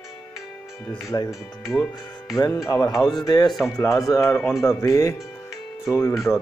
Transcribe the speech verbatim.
This is like the door. When our house is there, some flowers are on the way, so we will draw